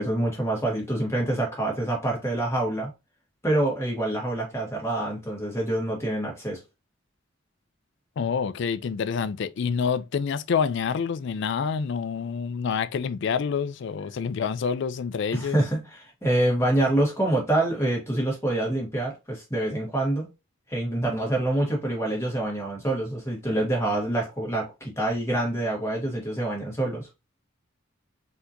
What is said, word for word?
eso es mucho más fácil. Tú simplemente sacabas esa parte de la jaula, pero eh, igual la jaula queda cerrada, entonces ellos no tienen acceso. Oh, ok, qué interesante. ¿Y no tenías que bañarlos ni nada? ¿No, no había que limpiarlos o se limpiaban solos entre ellos? Eh, bañarlos como tal, eh, tú sí los podías limpiar, pues de vez en cuando, e intentar no hacerlo mucho, pero igual ellos se bañaban solos. O sea, si tú les dejabas la, co- la coquita ahí grande de agua a ellos, ellos se bañan solos.